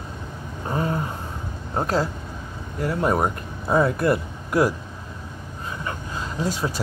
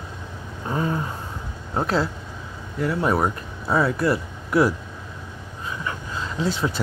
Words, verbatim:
Uh, okay. Yeah, that might work. Alright, good. Good. At least for today.